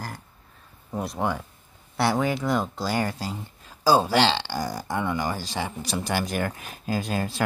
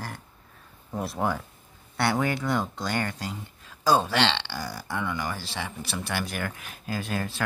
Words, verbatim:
That was what? That weird little glare thing. Oh, that. Uh, I don't know what just happened sometimes here. It was here.